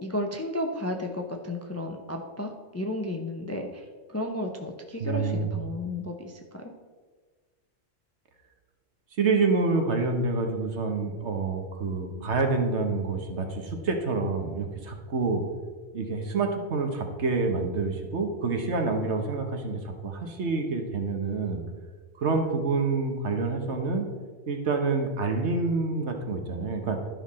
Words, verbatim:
이걸 챙겨봐야 될 것 같은 그런 압박 이런 게 있는데 그런 걸 좀 어떻게 해결할 수 있는 네. 방법이 있을까요? 시리즈물 관련돼 가지고선 어 그 봐야 된다는 것이 마치 숙제처럼 이렇게 자꾸 이게 스마트폰을 잡게 만드시고 그게 시간 낭비라고 생각하시는데 자꾸 하시게 되면은 그런 부분 관련해서는 일단은 알림 같은 거 있잖아요. 그러니까